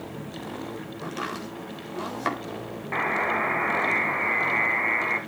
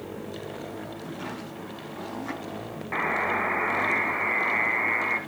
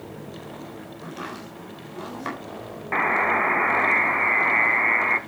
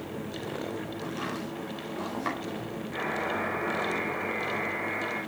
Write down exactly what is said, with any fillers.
(no speech)